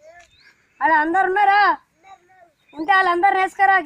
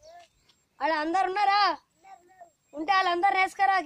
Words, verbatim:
అలా అందరు ఉన్నారా? ఉంటే వాళ్ళందరు వేసుకురా.